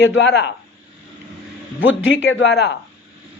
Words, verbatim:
के द्वारा, बुद्धि के द्वारा